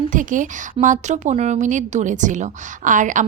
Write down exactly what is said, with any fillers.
থেকে মাত্র পনেরো মিনিট দূরে ছিল। আর